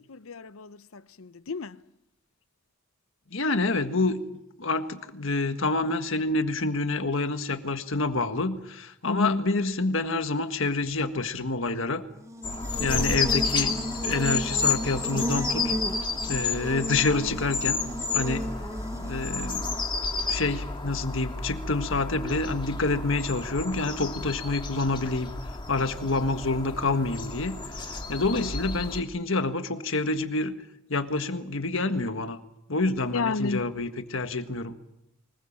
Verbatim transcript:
tür bir araba alırsak şimdi, değil mi? Yani evet, bu artık e, tamamen senin ne düşündüğüne, olaya nasıl yaklaştığına bağlı. Hı hı. Ama bilirsin, ben her zaman çevreci yaklaşırım olaylara. Yani evdeki enerji sarfiyatımızdan tut e, dışarı çıkarken hani e, şey, nasıl diyeyim, çıktığım saate bile hani dikkat etmeye çalışıyorum ki hani toplu taşımayı kullanabileyim, araç kullanmak zorunda kalmayayım diye. E, dolayısıyla bence ikinci araba çok çevreci bir yaklaşım gibi gelmiyor bana. O yüzden ben ikinci Yani arabayı pek tercih etmiyorum.